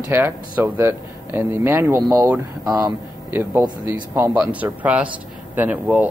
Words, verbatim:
Tact, so that in the manual mode, um, if both of these palm buttons are pressed, then it will